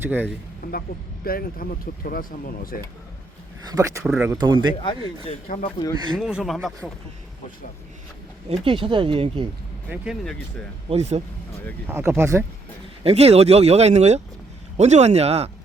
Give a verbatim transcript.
찍어야지. 한 바퀴 빼는 한번 도, 돌아서 한번 오세요. 한 바퀴 돌으라고? 더운데? 아니 이제 이렇게 한 바퀴 여기 인공섬 한 바퀴 보시라고. 엠케이 찾아야지. 엠케이. 엠케이는 여기 있어요. 어디 있어? 어 여기. 아까 봤어요? 네. 엠케이 어디 여기 여가 있는 거예요? 언제 왔냐?